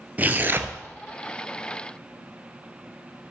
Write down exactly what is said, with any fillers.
(no speech)